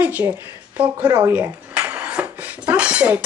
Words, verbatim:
pokroję w pasek